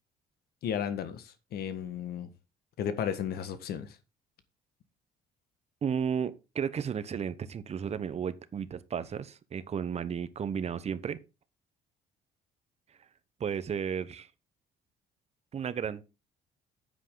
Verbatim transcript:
y arándanos. Em, ¿qué te parecen esas opciones? Mm, creo que son excelentes, incluso también uvi- uvitas pasas eh, con maní combinado siempre. Puede ser una gran